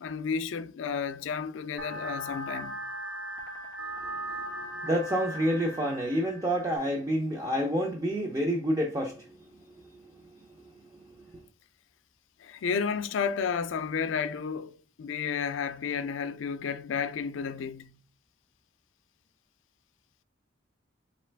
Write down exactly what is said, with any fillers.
and we should uh, jam together uh, sometime. That sounds really fun. Even thought I been I won't be very good at first. Everyone start uh, somewhere. I do be uh, happy and help you get back into the it.